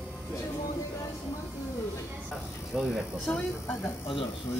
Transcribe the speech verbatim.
注文お願いします。醤油やった。醤油、あ、だ。あ、だ、醤油。